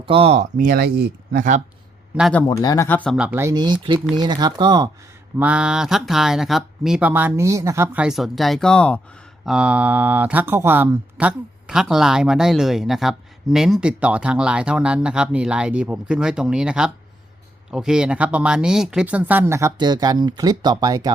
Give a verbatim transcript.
ก็มีอะไรอีกนะครับน่าจะหมดแล้วนะครับสำหรับไลฟ์นี้คลิปนี้นะครับก็มาทักทายนะครับมีประมาณนี้นะครับใครสนใจก็ทักข้อความทักทักไลน์มาได้เลยนะครับเน้นติดต่อทางไลน์เท่านั้นนะครับนี่ไลน์ดีผมขึ้นไว้ตรงนี้นะครับโอเคนะครับประมาณนี้คลิปสั้นๆนะครับเจอกันคลิปต่อไปกับ